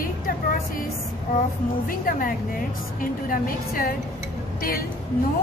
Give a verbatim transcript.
Repeat the process of moving the magnets into the mixture till no